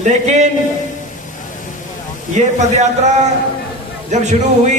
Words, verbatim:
लेकिन ये पदयात्रा जब शुरू हुई